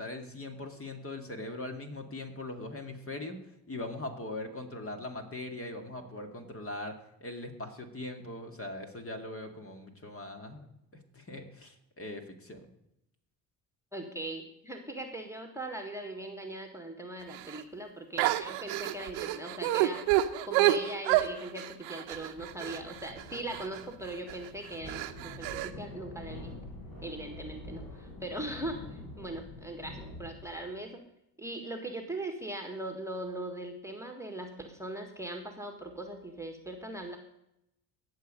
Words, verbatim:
el cien por ciento del cerebro al mismo tiempo, los dos hemisferios, y vamos a poder controlar la materia y vamos a poder controlar el espacio-tiempo. O sea, eso ya lo veo como mucho más este, eh, ficción. Ok, fíjate, yo toda la vida viví engañada con el tema de la película porque yo pensé que era, o sea, que era como ella inteligencia artificial, pero no sabía, o sea, sí la conozco, pero yo pensé que era inteligencia artificial, nunca la vi, evidentemente no, pero bueno, gracias por aclararme eso. Y lo que yo te decía, lo, lo, lo del tema de las personas que han pasado por cosas y se despiertan a la